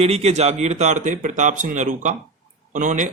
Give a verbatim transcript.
खेड़ी के जागीरदार थे प्रताप सिंह नरूका, उन्होंने